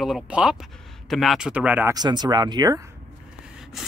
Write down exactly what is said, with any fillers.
a little pop to match with the red accents around here.